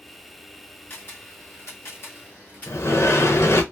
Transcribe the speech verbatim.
(no speech)